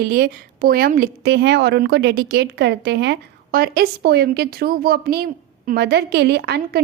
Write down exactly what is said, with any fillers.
लिए पोएम लिखते हैं और उनको डेडिकेट करते हैं और इस पोएम के थ्रू वो अपनी मदर के लिए अनकंडीशनल